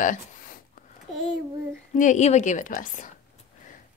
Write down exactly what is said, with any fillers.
Eva. Yeah, Eva gave it to us.